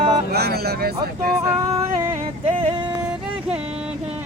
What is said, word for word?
अब तो आए तेरे